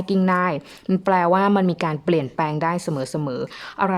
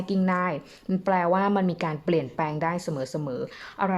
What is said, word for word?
กิ้งได้มันแปลว่ามันมีการเปลี่ยนแปลงได้เสมอๆอะไร